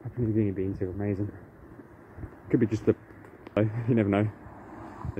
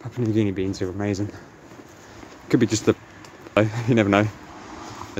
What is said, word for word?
Papua New Guinea beans are amazing. Could be just the, you never know.